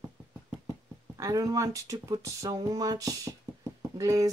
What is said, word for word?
I don't want to put so much glaze